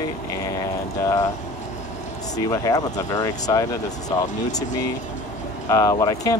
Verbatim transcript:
and uh, see what happens. I'm very excited. This is all new to me. Uh, what I can